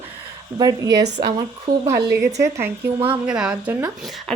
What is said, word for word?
But yes আমার খুব ভালো লেগেছে, থ্যাংক ইউ মা আমাকে দেওয়ার জন্য। আর